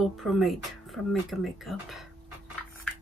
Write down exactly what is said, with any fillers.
Pro Mate from Makeup Makeup.